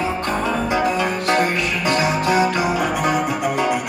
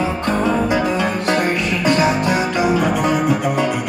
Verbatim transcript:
(no speech)